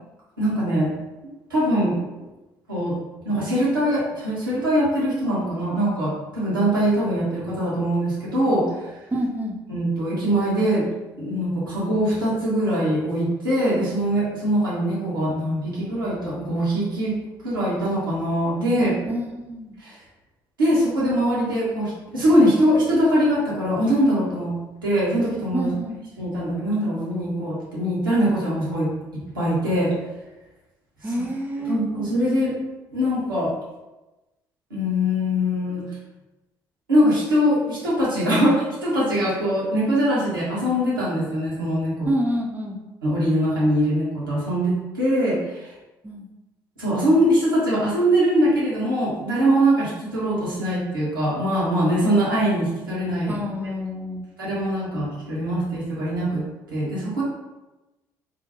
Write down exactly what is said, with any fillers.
なんかね、多分、こう、なんかシェルターやシェシェルターやってる人なのかな、なんか多分団体多分やってる方だと思うんですけど、うんうん。うんと駅前で、なんかカゴをふたつぐらい置いて、で、そのねその中に猫が何匹ぐらいいた、ごひきぐらいいたのかな。でうーん。で、そこで周りでこう、ひすごいね、人人だかりがあったから、あ、なんだろうと思って、その時友達うんうん。一緒にいたんだけど、なんだろう、見に行こうって言って見に行ったら、猫ちゃんもすごいいっぱいいて、へそう、なんえ。かそれで、なんか、うーん、なんか人人たちが人たちがこう猫じゃらしで遊んでたんですよね、その猫。うんうんうん。あの檻の中にいる猫と遊んでてうん。そう、遊ん人たちは遊んでるんだけれども、誰もなんか引き取ろうとしないっていうか、まあまあね、そんな安易に引き取れない、あね、あ。誰もなんか引き取りますっていう人がいなくって、で、そこ